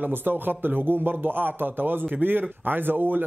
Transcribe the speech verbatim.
على مستوى خط الهجوم برضو اعطى توازن كبير. عايز اقول